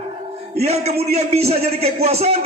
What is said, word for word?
yang kemudian bisa jadi kekuasaan